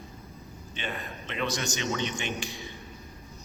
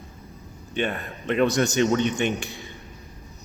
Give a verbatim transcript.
Yeah, like I was gonna say, what do you think